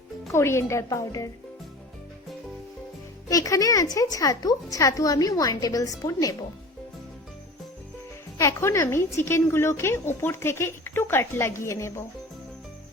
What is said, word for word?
Coriander powder. এখানে আছে ছাতু, ছাতু আমি ওয়ান টেবিল স্পুন নেব। এখন আমি চিকেনগুলোকে উপর থেকে একটু কাট লাগিয়ে নেব।